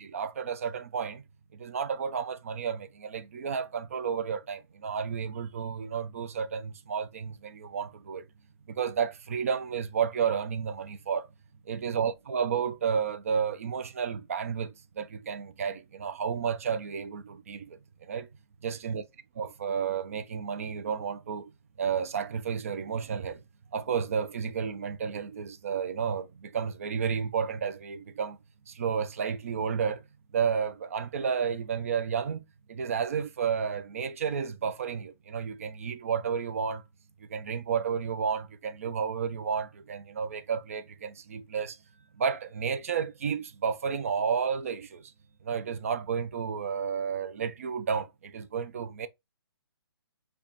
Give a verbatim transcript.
After a certain point, it is not about how much money you're making. Like, do you have control over your time? You know, are you able to, you know, do certain small things when you want to do it? Because that freedom is what you're earning the money for. It is also about uh, the emotional bandwidth that you can carry. You know, how much are you able to deal with, right? Just in the sake of uh, making money, you don't want to uh, sacrifice your emotional health. Of course, the physical, mental health is the, you know, becomes very, very important as we become slow, slightly older. The until uh, when we are young, it is as if uh, nature is buffering you. You know, you can eat whatever you want, you can drink whatever you want, you can live however you want, you can, you know, wake up late, you can sleep less, but nature keeps buffering all the issues. You know, it is not going to uh, let you down. It is going to make